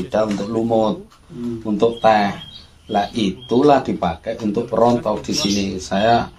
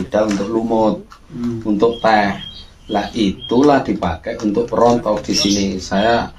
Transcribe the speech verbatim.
beda untuk lumut. Hmm. Untuk teh lah itulah dipakai untuk perontol di sini. Saya